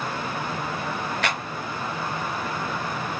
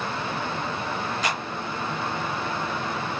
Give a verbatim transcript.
(no speech)